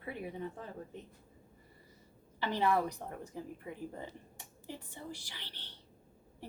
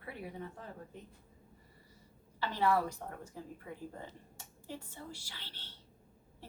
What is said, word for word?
prettier than I thought it would be. I mean, I always thought it was going to be pretty, but it's so shiny.